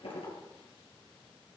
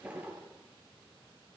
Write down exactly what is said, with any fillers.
(no speech)